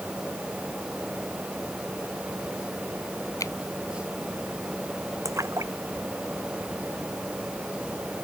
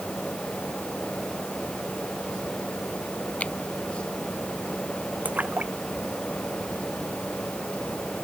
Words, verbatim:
(no speech)